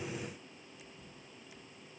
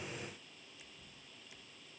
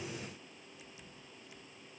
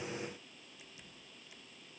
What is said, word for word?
(no speech)